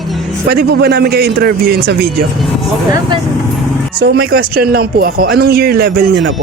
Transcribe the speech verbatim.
Pwede po ba namin kayo interviewin sa video? So may question lang po ako. Anong year level niyo na po?